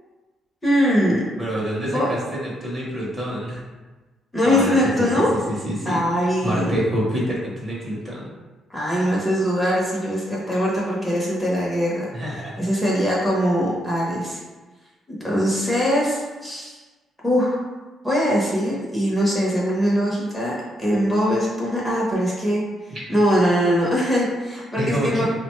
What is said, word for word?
Hmm, Pero ¿de dónde sacaste oh, Neptuno y Plutón? ¿no viste Ah, sí, sí, sí, sí, Neptuno? sí, sí, sí. Marte, Ay, Júpiter, Neptuno y Plutón. ay, me haces dudar si yo descarté a Marte porque es el de la guerra. Ese sería como Ares. Entonces, uf, voy a decir, y no sé, según mi lógica, en Bob Esponja, ah, pero es que, no, no, no, no, porque es que ¿Cómo no, que?